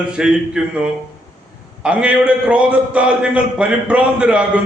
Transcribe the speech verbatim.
ക്ഷയിക്കുന്നു. അങ്ങയുടെ ക്രോധത്താൽ ഞങ്ങൾ പരിഭ്രാന്തരാകുന്നു.